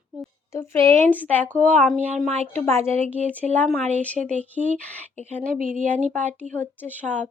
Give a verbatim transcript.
তো ফ্রেন্ডস দেখো আমি আর মা একটু বাজারে গিয়েছিলাম আর এসে দেখি এখানে বিরিয়ানি পার্টি হচ্ছে সব।